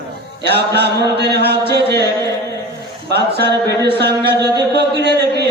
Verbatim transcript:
এক নম্বর হচ্ছে যে বাদশার বেটির সামনে যদি ফকিরে দেখি